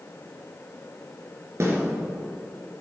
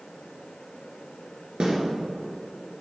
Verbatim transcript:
(no speech)